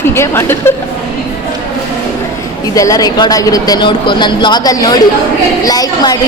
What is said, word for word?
ಹೀಗೆ ಮಾಡು. ಇದೆಲ್ಲ ರೆಕಾರ್ಡ್ ಆಗಿರುತ್ತೆ, ನೋಡ್ಕೊ. ನನ್ನ ಬ್ಲಾಗಲ್ಲಿ ನೋಡಿ, ಲೈಕ್ ಮಾಡಿ,